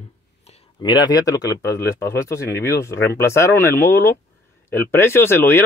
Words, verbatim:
Mira, fíjate lo que les pasó a estos individuos. Reemplazaron el módulo, el precio se lo dieron